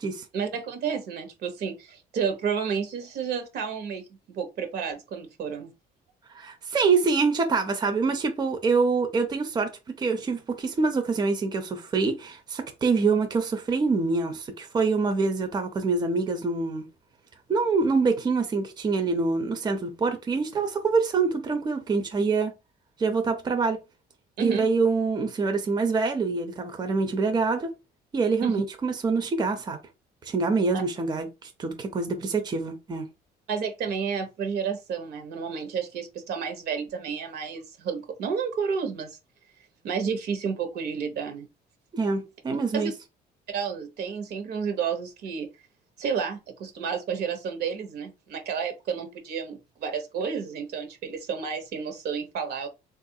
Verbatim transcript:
Diz. Mas acontece, né, tipo assim, então provavelmente vocês já estavam meio que um pouco preparados quando foram. Sim, sim, a gente já tava, sabe? Mas, tipo, eu, eu tenho sorte porque eu tive pouquíssimas ocasiões em que eu sofri. Só que teve uma que eu sofri imenso, que foi uma vez eu tava com as minhas amigas num, num, num bequinho, assim, que tinha ali no, no centro do Porto. E a gente tava só conversando, tudo tranquilo, porque a gente já ia, já ia voltar pro trabalho. E Uhum. veio um, um senhor, assim, mais velho, e ele tava claramente embriagado. E ele Uhum. realmente começou a nos xingar, sabe? Xingar mesmo, xingar de tudo que é coisa depreciativa, é. Mas é que também é por geração, né? Normalmente acho que esse pessoal mais velho também é mais rancor... não rancoroso, mas mais difícil um pouco de lidar, né? É, é mesmo Mas, isso. em geral, tem sempre uns idosos que, sei lá, acostumados com a geração deles, né? Naquela época não podiam várias coisas, então, tipo, eles são mais sem noção em falar